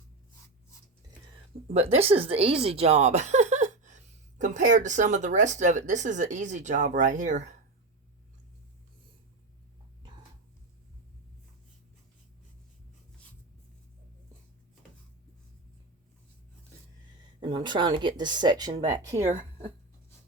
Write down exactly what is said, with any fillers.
But this is the easy job. Compared to some of the rest of it, this is an easy job right here. And I'm trying to get this section back here.